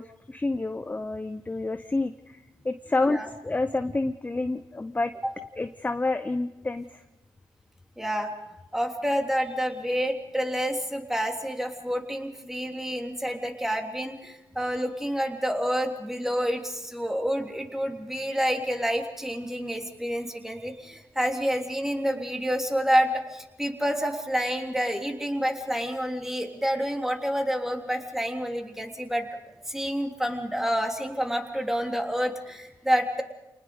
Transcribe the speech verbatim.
pushing you uh, into your seat. It Yeah. sounds uh, something thrilling, but it's somewhere intense. Yeah. After that, the weightless passage of floating freely inside the cabin, uh, looking at the earth below, it's would it would be like a life changing experience. We can say, as we have seen in the video, so that peoples are flying, they're eating by flying only, they're doing whatever they work by flying only. We can see, but seeing from uh, seeing from up to down the earth that.